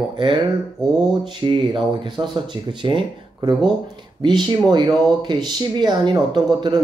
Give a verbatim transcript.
엘 오 지 라고 이렇게 썼었지, 그치? 그리고 밑이 뭐 이렇게 십이 아닌 어떤 것들은